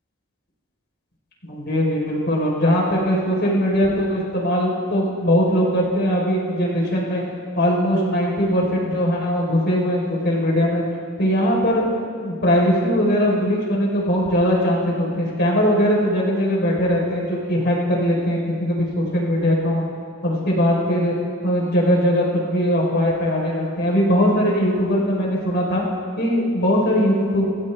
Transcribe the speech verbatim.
जी जी बिल्कुल। और जहाँ तक है सोशल मीडिया तो इस्तेमाल तो बहुत लोग करते हैं अभी की जनरेशन में। ऑलमोस्ट नाइन्टी परसेंट जो है ना वो घुसे हुए हैं सोशल मीडिया में। तो यहाँ पर प्राइवेसी वगैरह ब्रीच होने के बहुत ज़्यादा चांसेस होते हैं। स्कैमर वगैरह तो जगह जगह बैठे रहते हैं जो कि हैक कर लेते हैं किसी का भी सोशल मीडिया अकाउंट। और उसके बाद फिर जगह जगह कुछ भी अफवाहें फैलाने लगते हैं। अभी बहुत सारे यूट्यूबर का मैंने सुना था कि बहुत सारे यूट्यूब